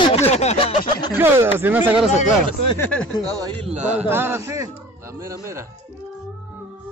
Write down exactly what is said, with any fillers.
Claro, si no se agarra, claro. Ahí la... Ah, sí. La mera mera.